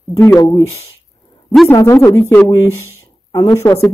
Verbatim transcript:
do your wish. This na Tonto Dike wish. I'm not sure.